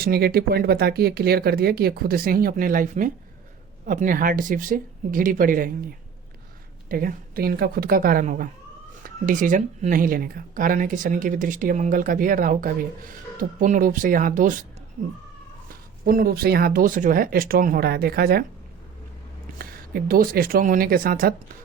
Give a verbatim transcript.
Negative point बता के ये क्लियर कर दिया कि ये खुद से ही अपने लाइफ में अपने हार्डशिप से घिरी पड़ी रहेंगी, ठीक है। तो इनका खुद का कारण होगा डिसीजन नहीं लेने का। कारण है कि शनि की भी दृष्टि है, मंगल का भी है, राहु का भी है। तो पूर्ण रूप से यहाँ दोष पूर्ण रूप से यहाँ दोष जो है स्ट्रॉन्ग हो रहा है। देखा जाए कि दोष स्ट्रॉन्ग होने के साथ साथ